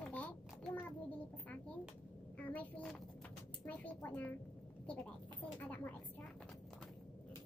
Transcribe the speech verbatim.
Hindi, yung mga bili-bili po sa akin, uh, may free, may free po na paper bag. Kasi I got more extra.